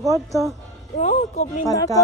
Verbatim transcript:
What the? Oh, combina